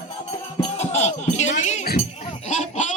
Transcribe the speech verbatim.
ఏమి